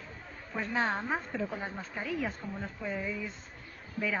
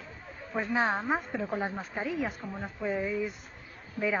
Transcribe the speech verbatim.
Pues nada más, pero con las mascarillas, como nos podéis ver